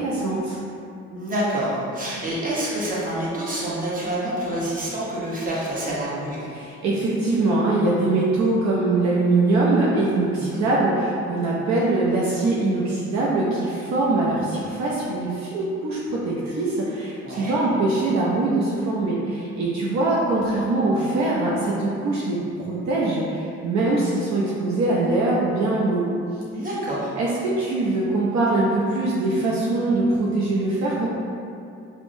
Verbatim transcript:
exemple. D'accord. Et est-ce que certains métaux sont naturellement plus résistants que le fer face à la rouille? Effectivement, hein, il y a des métaux comme l'aluminium inoxydable, qu'on appelle l'acier inoxydable, qui forment à leur surface une fine couche protectrice qui va Ouais. empêcher la rouille de se former. Et tu vois, contrairement au fer, cette couche les protège même s'ils sont exposés à l'air ou bien à l'eau. D'accord. Est-ce que tu veux qu'on parle un peu plus des façons de protéger le fer?